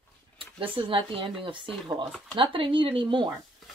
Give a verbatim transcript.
This is not the ending of seed hauls. Not that I need any more.